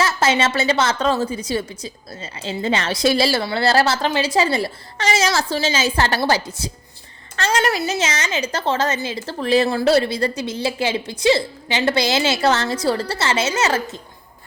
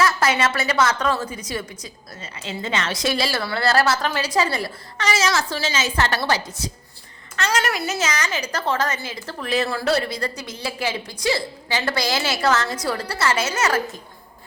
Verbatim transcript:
പൈനാപ്പിളിൻ്റെ പാത്രം അങ്ങ് തിരിച്ച് വെപ്പിച്ച്. എന്തിനാവശ്യമില്ലല്ലോ, നമ്മൾ വേറെ പാത്രം മേടിച്ചായിരുന്നല്ലോ. അങ്ങനെ ഞാൻ വസുവിനെ നൈസായിട്ടങ്ങ് പറ്റിച്ച്. അങ്ങനെ പിന്നെ ഞാൻ എടുത്ത കുട തന്നെ എടുത്ത് പുള്ളിയെ കൊണ്ട് ഒരു വിധത്തിൽ ബില്ലൊക്കെ അടുപ്പിച്ച് രണ്ട് പേനയൊക്കെ വാങ്ങിച്ചു കൊടുത്ത് കടയിൽ നിന്ന് ഇറക്കി.